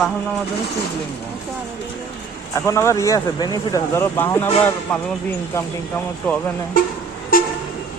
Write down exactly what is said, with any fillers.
বাহন নামার জন্য শিবলিঙ্গ। এখন আবার ইয়ে আছে, বেনিফিট আছে, ধরো বাহন আবার মাঝে মধ্যে ইনকাম টিনকাম একটু হবে না।